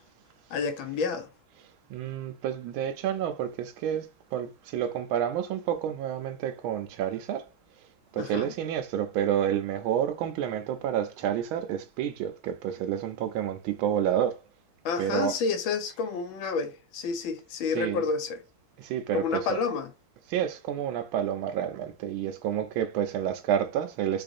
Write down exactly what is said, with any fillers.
haya cambiado. Mm, pues de hecho no, porque es que por- si lo comparamos un poco nuevamente con Charizard, pues él es Ajá. siniestro, pero el mejor complemento para Charizard es Pidgeot, que pues él es un Pokémon tipo volador. Ajá, Pero sí, ese es como un ave. Sí, sí, sí, sí, recuerdo ese. sí, Como pero una pues paloma. sí es como una paloma realmente. Y es como que pues en las cartas él